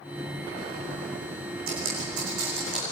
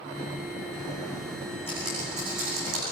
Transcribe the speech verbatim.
(no speech)